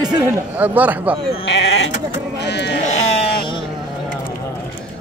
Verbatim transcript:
مرحبا.